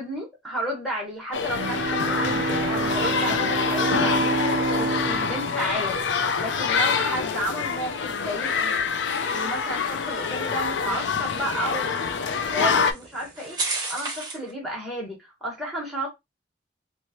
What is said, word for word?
هرد عليه حتى لو كان ساعات، لكن لو حد عمل موقف ضايقني مثلا الشخص اللي قدامي ده متعصب بقى او مش عارفه ايه، انا الشخص اللي بيبقى هادي، اصل احنا مش هنقعد